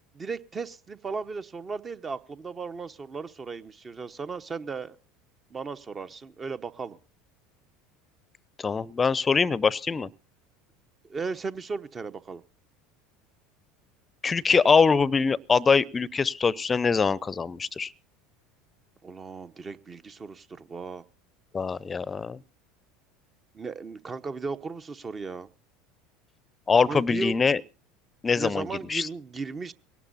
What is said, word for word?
direkt testli falan böyle sorular değil de aklımda var olan soruları sorayım istiyorsan sana. Sen de bana sorarsın. Öyle bakalım. Tamam. Ben sorayım mı? Başlayayım mı? Ee, sen bir sor bir tane bakalım. Türkiye Avrupa Birliği aday ülke statüsüne ne zaman kazanmıştır? Ulan direkt bilgi sorusudur bu. Aa ya. Ne, kanka bir de okur musun soru ya? Avrupa Birliği'ne ne, ne zaman, zaman girmiştir? Gir, girmiş